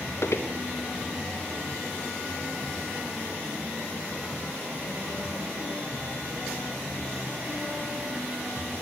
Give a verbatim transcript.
(no speech)